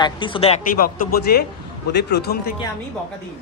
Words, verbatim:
একটি শুধু একটাই বক্তব্য যে ওদের প্রথম থেকে আমি বকা দিই।